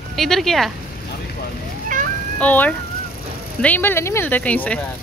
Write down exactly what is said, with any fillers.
इधर क्या? और दही भल्ला नहीं मिलता कहीं से?